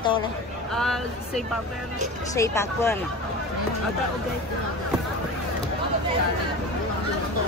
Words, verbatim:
多咧？啊，四百 gram。四百 gram 啊？嗯，得 OK。